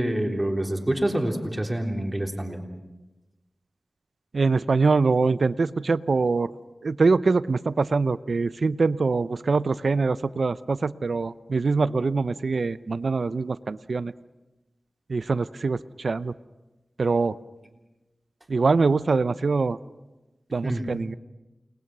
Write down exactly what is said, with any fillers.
Eh, ¿lo- ¿Los escuchas o lo escuchas en inglés también? En español lo intenté escuchar por... eh, Te digo qué es lo que me está pasando, que sí intento buscar otros géneros, otras cosas, pero mi mismo algoritmo me sigue mandando las mismas canciones y son las que sigo escuchando. Pero igual me gusta demasiado la música en inglés.